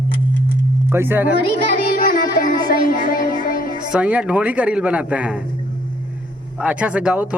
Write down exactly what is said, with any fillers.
कैसे है? ढोरी का रील बनाते हैं। सैया ढोरी का रील बनाते हैं। अच्छा से गाओ तो।